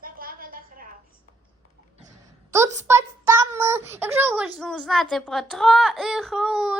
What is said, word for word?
Закладена гра. Тут спать там, якщо ви хочете знати про тро ігру,